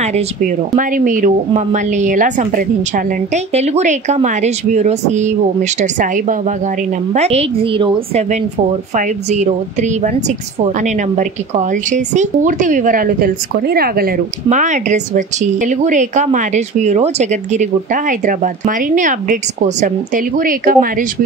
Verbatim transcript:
Marriage bureau. మరి మీరు మమ్మల్ని ఎలా సంప్రదించాలంటే తెలుగు రేఖ marriage bureau CEO mister Saibaba గారి number eight zero seven four five zero three one six four అనే నంబర్ కి కాల్ చేసి పూర్తి వివరాలు తెలుసుకొని రాగలరు. మా అడ్రస్ వచ్చి తెలుగు రేఖ మ్యారేజ్ బ్యూరో, జగద్గిరి గుట్ట, హైదరాబాద్. మరిన్ని అప్డేట్స్ కోసం తెలుగు రేఖ మ్యారేజ్